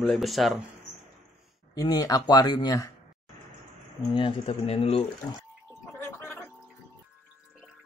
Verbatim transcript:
mulai besar. Ini akuariumnya. Ini kita pindahin dulu.